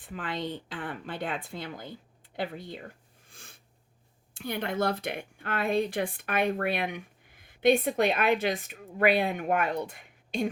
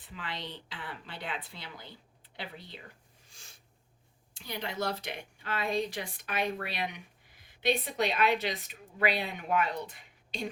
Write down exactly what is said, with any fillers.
my um, my dad's family every year. And I loved it. I just, I ran, basically I just ran wild in